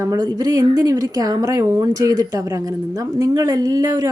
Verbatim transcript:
നമ്മൾ ഇവർ എന്തിന് ഇവർ ക്യാമറ ഓൺ ചെയ്തിട്ട് അവരങ്ങനെ നിന്നാം. നിങ്ങളെല്ലാവരും